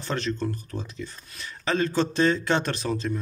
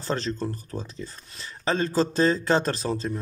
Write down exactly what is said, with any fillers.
فرجيكم الخطوات كيف. الكوتي أربعة سنتيمتر